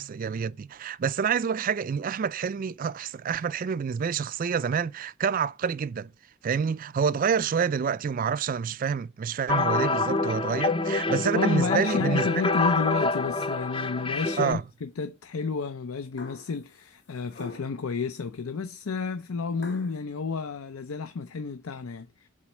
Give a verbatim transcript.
الايجابيات دي. بس انا عايز اقول لك حاجه، ان احمد حلمي احسن احمد حلمي بالنسبه لي شخصيه زمان كان عبقري جدا. فاهمني؟ هو اتغير شويه دلوقتي وما اعرفش، انا مش فاهم مش فاهم هو ليه بالظبط هو اتغير. بس انا اه ما بالنسبه بقاش لي يعمل بالنسبه الحتة دي لي دلوقتي، بس يعني ما بقاش يعمل اه سكريبتات حلوة، ما بقاش بيمثل آه، في أفلام كويسة وكده. بس آه، في العموم يعني هو لازال أحمد حلمي بتاعنا يعني.